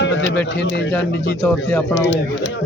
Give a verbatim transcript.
ਬੰਦੇ ਬੈਠੇ ਨੇ ਜਾਂ ਨਿੱਜੀ ਤੌਰ 'ਤੇ ਆਪਣਾ